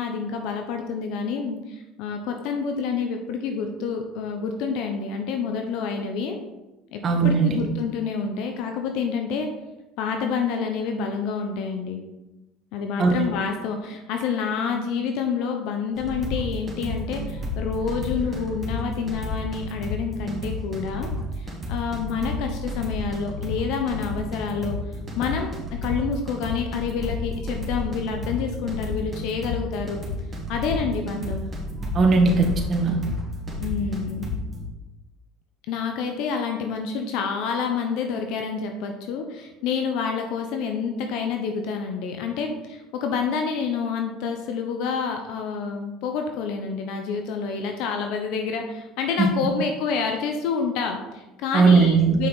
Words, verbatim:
అది ఇంకా బలపడుతుంది గానీ ఆహ్, కొత్త అనుభూతులనేవి ఎప్పటికీ గుర్తు ఆహ్, గుర్తుంటాయండి. అంటే మొదట్లో అయినవి ఎప్పటికీ అవునండి. గుర్తుంటూనే ఉంటాయి. కాకపోతే ఏంటంటే పాత బంధాలనేవి బలంగా ఉంటాయండి. అది మాత్రం అవునండి. వాస్తవం. అసలు నా జీవితంలో బంధం అంటే ఏంటి అంటే రోజు నువ్వు ఉన్నావా, తిన్నావా అని అడగడం కంటే కూడా ఆహ్, మన కష్ట సమయాల్లో లేదా మన అవసరాల్లో మనం కళ్ళు మూసుకోగానే అరే! వీళ్ళకి చెప్దాం, వీళ్ళు అర్థం చేసుకుంటారు, వీళ్ళు చేయగలుగుతారు. అదేనండి బంధం. అవునండి. ఖచ్చితంగా. హ్మ్. నాకైతే అలాంటి మనుషులు చాలా మందే దొరికారని చెప్పొచ్చు. నేను వాళ్ళ కోసం ఎంతకైనా దిగుతానండి. అంటే ఒక బంధాన్ని నేను అంత సులువుగా ఆహ్, పోగొట్టుకోలేనండి నా జీవితంలో. ఇలా చాలా మంది దగ్గర అంటే నాకు కోపం ఎక్కువే అరిచేస్తూ ఉంటా. కానీ అవునండి.